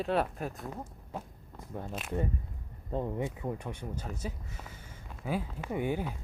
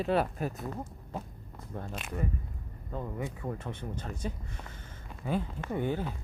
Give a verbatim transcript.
를 앞에 두고 어? 뭐야 나 또 너 왜 그걸 정신 못 차리지? 에? 이거 왜 이래?